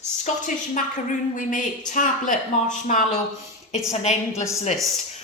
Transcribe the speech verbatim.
Scottish macaroon we make, tablet, marshmallow, it's an endless list.